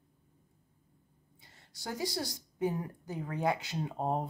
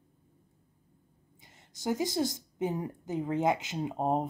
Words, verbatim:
So this has been the reaction of